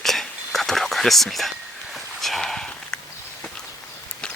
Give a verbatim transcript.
이렇게 가도록 하겠습니다. 자,